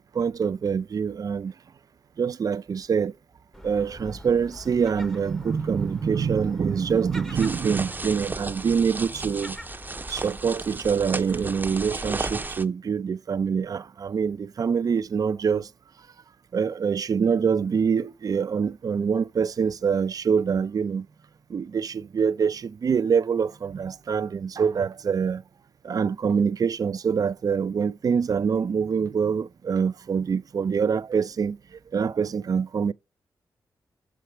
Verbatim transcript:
point of uh, view. And just like you said, uh, transparency and uh, good communication is just the key thing, you know, and being able to support each other in, in a relationship to build the family. I, I mean, the family is not just uh, uh, should not just be uh, on on one person's uh, shoulder. You know, there should be a, there should be a level of understanding so that uh, and communication so that uh, when things are not moving well uh, for the for the other person, the other person can come